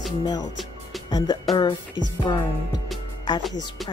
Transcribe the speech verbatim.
melt, and the earth is burned at his presence.